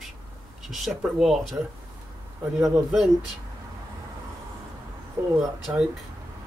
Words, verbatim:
So separate water, and you have a vent for that tank